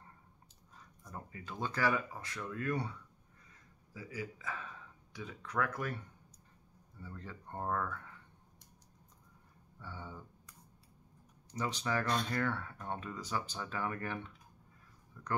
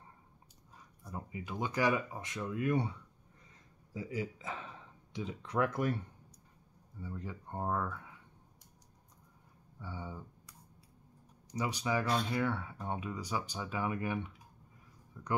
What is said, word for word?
I don't need to look at it. I'll show you that it did it correctly. And then we get our uh, no snag on here. And I'll do this upside down again.